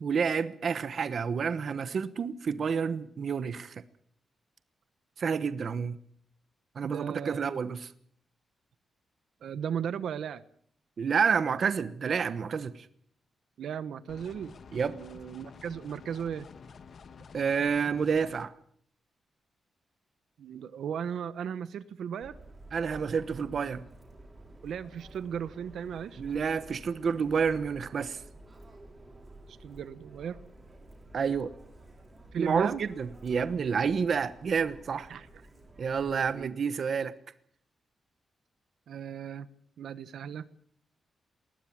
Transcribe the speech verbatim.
ولعب اخر حاجه او انهى مسيرته في بايرن ميونخ. سهله جدا عموما، انا بظبطك كده في الاول بس. ده مدرب ولا لاعب؟ لا لا معتزل، ده لاعب معتزل. لاعب معتزل. يب. مركزه مركزه ايه؟ آه مدافع. هو انا انا مسيرته في البايرن؟ انهى مسيرته في البايرن. ولعب في شتوتجارت وفين تاني معلش؟ لعب في شتوتجارت وبايرن ميونخ بس. شتوتجارت وبايرن؟ ايوه معروف جدا يا ابن اللعيبه، جامد صح. يلا يا عم اديني سؤالك. آه لا دي سهله.